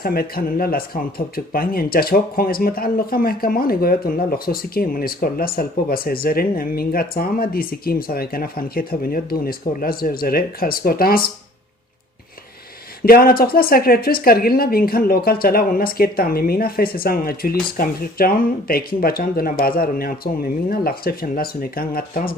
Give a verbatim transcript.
Kamet kanala las count top chuk pahin chachok khong ismat al lokha mahkamane goyatunla lokso sikim uniskola salpo base zerin minga tsama di sikim sa kana fanke thobinyo dun iskola zer zere khaskotans Diana Chokla Secretaries Kargilna Binkan local chala unnas ketta mimina facesang Julis Computer Town taking bachan dona bazar unyamso mimina lakception la sunikang atans